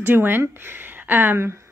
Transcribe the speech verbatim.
doing. Um,